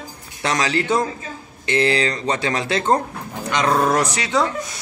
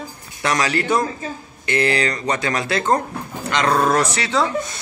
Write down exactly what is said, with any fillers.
tamalito eh, guatemalteco, arrocito